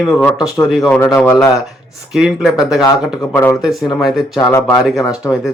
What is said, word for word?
రొట్ట స్టోరీగా ఉండడం వల్ల screen play పెద్దగా ఆకట్టుకోవడం వల్ల సినిమా అయితే చాలా భారీగా నష్టం అయితే